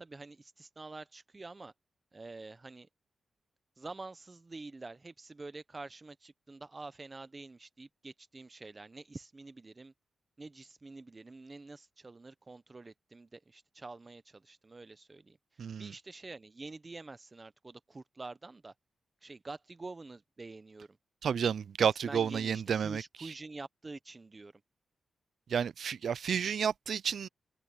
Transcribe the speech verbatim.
Tabii hani istisnalar çıkıyor ama eee, hani zamansız değiller. Hepsi böyle karşıma çıktığında a fena değilmiş deyip geçtiğim şeyler. Ne ismini bilirim, ne cismini bilirim, ne nasıl çalınır kontrol ettim de işte çalmaya çalıştım öyle söyleyeyim. Bir Hmm. işte şey hani yeni diyemezsin artık o da kurtlardan da şey Guthrie Gowan'ı beğeniyorum. Tabii canım, Guthrie Ben Gowan'a yeni yeni işte Fusion, dememek. Fusion yaptığı için diyorum. Yani Fu- ya Fusion yaptığı için